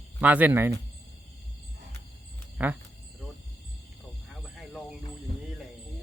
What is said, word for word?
มาเส้นไหนนี่ฮะรถเขาพาไปให้ลองดูอย่างนี้แหละ